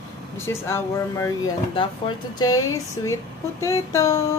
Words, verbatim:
This is our merienda for today, sweet potato.